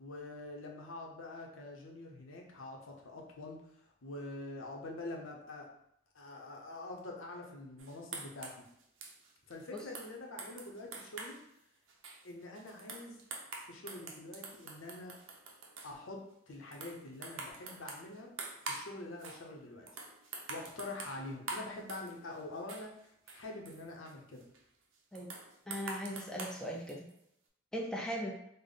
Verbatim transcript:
ولما هقعد بقى كجونيور هناك هقعد فتره اطول، وعقبال بقى لما ابقى افضل اعلى في المناصب بتاعتي. فالفكره اللي انا بعمله دلوقتي في شغلي ان انا عايز في شغلي دلوقتي ان انا احط الحاجات اللي انا بحب اعملها في الشغل اللي انا بشتغله دلوقتي واقترح عليهم. انا بحب اعمل او او انا حابب ان انا اعمل كده. طيب انا عايز اسالك سؤال كده، انت حابب